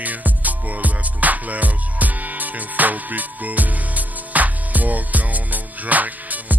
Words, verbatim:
Boys out them clouds, ten four big bulls. More gone on drink.